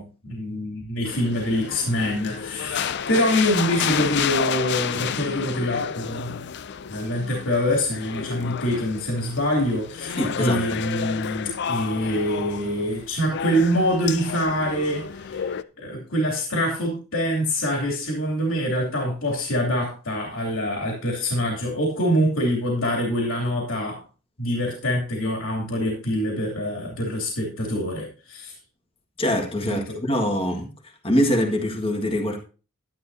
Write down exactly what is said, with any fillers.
nei film degli X-Men, però io invece devo dire l'ha interpretato adesso in Channing Tatum, se non sbaglio, e, e c'ha quel modo di fare, quella strafottenza che secondo me in realtà un po' si adatta al, al personaggio, o comunque gli può dare quella nota divertente che ha un po' di appeal per, per lo spettatore. Certo, certo, però a me sarebbe piaciuto vedere qualcosa